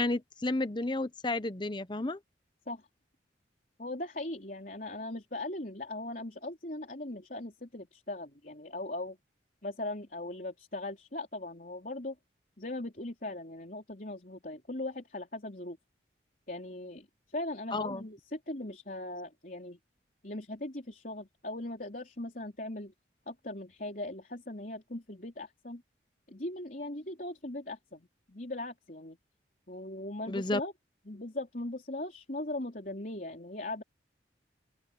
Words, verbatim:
يعني تلم الدنيا وتساعد الدنيا، فاهمة؟ صح. هو ده حقيقي، يعني انا انا مش بقلل، لا هو انا مش قصدي ان انا اقلل من شأن الست اللي بتشتغل يعني، او او مثلا او اللي ما بتشتغلش، لا طبعا هو برضو زي ما بتقولي فعلا، يعني النقطة دي مظبوطة، يعني كل واحد على حسب ظروفه. يعني فعلا انا بقول اه. إن الست اللي مش ه... يعني اللي مش هتدي في الشغل، او اللي ما تقدرش مثلا تعمل اكتر من حاجة، اللي حاسة ان هي تكون في البيت احسن، دي من يعني دي تقعد في البيت احسن، دي بالعكس يعني. وما بالظبط. نبصلهاش بالظبط، ما نبصلهاش نظرة متدنية ان هي قاعدة